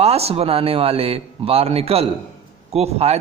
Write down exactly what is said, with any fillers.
बांस बनाने वाले बार्निकल को फायदा